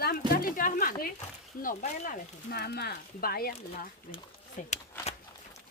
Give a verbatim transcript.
làm cái đi cho mà đi nó bay là vậy mà mà bay là vậy